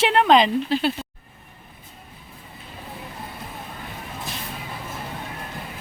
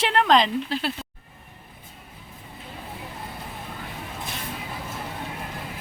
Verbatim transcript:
Siya naman.